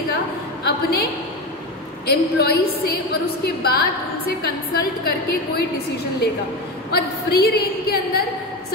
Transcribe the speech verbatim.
अपने एम्प्लॉइज से और उसके बाद उनसे कंसल्ट करके कोई डिसीजन लेगा। और फ्री रेंज के अंदर